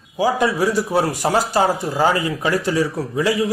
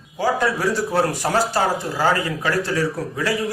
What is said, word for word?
hotel விருந்துக்கு வரும் சமஸ்தானத்து ராணியின் கழுத்தில் இருக்கும் விலையுயர்ந்த